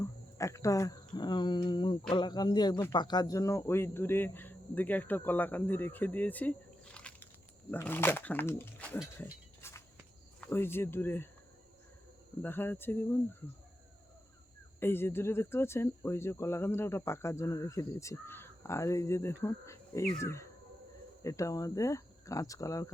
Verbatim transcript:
একটা কলাকান্দি একদম পাকার জন্য ওই দূরে দিকে একটা কলাকান্দি রেখে দিয়েছি। দাঁড়ান দেখান, দেখাই, ওই যে দূরে দেখা যাচ্ছে কি বন্ধু, এই যে দূরে দেখতে পাচ্ছেন ওই যে কলাকান্দিটা, ওটা পাকার জন্য রেখে দিয়েছি। আর এই যে দেখুন, এই যে এটা আমাদের কাঁচকলার